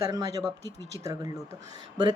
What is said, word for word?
कारण माझ्या बाबतीत विचित्र घडलं होतं. बरं